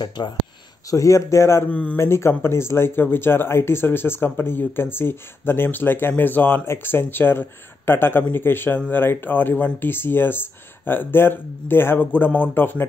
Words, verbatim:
et cetera. So here there are many companies like uh, which are I T services company. You can see the names like Amazon, Accenture, Tata Communication, right, or even T C S. Uh, there they have a good amount of net